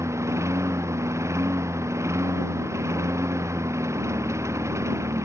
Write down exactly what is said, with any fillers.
(no speech)